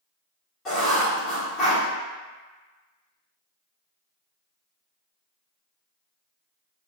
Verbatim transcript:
(no speech)